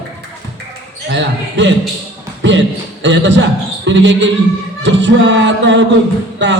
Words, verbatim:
Ayan, bien, bien. Ayan na siya. Binigay kay Joshua Nogun na